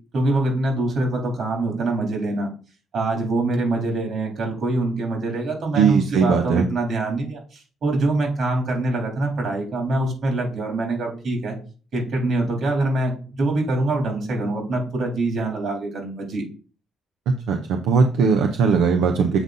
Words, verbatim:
क्योंकि वो कहते हैं ना दूसरे का तो काम ही होता है ना मज़े लेना। आज वो मेरे मज़े ले रहे हैं, कल कोई उनके मज़े लेगा, तो मैंने जी, उनकी सही बात बातों में है। इतना ध्यान नहीं दिया। और जो मैं काम करने लगा था ना पढ़ाई का, मैं उसमें लग गया और मैंने कहा ठीक है, क्रिकेट नहीं हो तो क्या, अगर मैं जो भी करूँगा वो ढंग से करूँगा, अपना पूरा जी-जान लगा के करूँगा। जी। अच्छा, अच्छा। बहुत अच्छा लगा ये बात सुन के